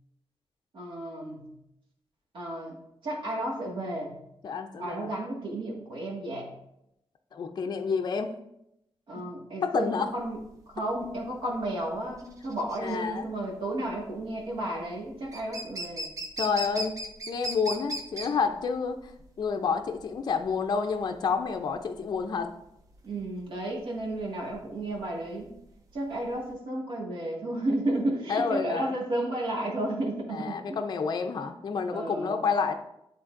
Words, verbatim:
Ờ, ờ, chắc ai đó sẽ về Dạ anh sẽ và về. nó gắn với kỷ niệm của em vậy. Ủa kỷ niệm gì vậy em? Ờ, Thất em tình em có hả? con không, em có con mèo á, nó bỏ em đi À xong rồi tối nào em cũng nghe cái bài đấy, chắc ai đó sẽ về. trời ơi, nghe buồn á, chị nói thật chứ người bỏ chị chị cũng chả buồn đâu, nhưng mà chó mèo bỏ chị chị buồn thật. Ừ, đấy cho nên người nào em cũng nghe bài đấy, chắc ai đó sẽ sớm quay về thôi. Thế rồi Chắc ai đó là sẽ sớm quay lại thôi. à cái con mèo của em hả? Nhưng mà nó cuối cùng nó có Ờ, quay lại.